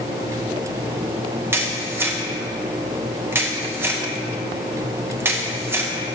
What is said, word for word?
(no speech)